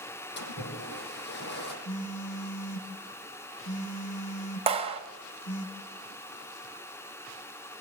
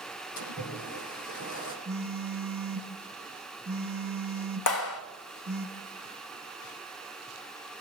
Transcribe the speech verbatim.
(no speech)